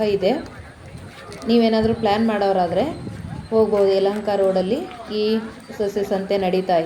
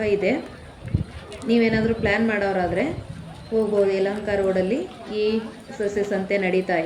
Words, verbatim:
ಇದೆ. ನೀವೇನಾದರೂ ಪ್ಲ್ಯಾನ್ ಮಾಡೋರಾದರೆ ಹೋಗ್ಬೋದು. ಯಲಹಂಕ ರೋಡಲ್ಲಿ ಈ ಸಸ್ಯ ಸಂತೆ ನಡೀತಾ ಇದೆ.